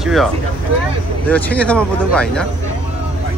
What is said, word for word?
지우야, 내가 책에서만 보던 거 아니냐?